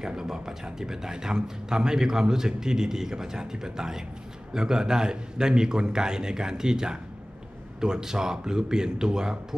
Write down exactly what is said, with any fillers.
กับระบอบประชาธิปไตยทำทำให้มีความรู้สึกที่ดีๆกับประชาธิปไตยแล้วก็ได้ได้มีกลไกในการที่จะตรวจสอบหรือเปลี่ยนตัว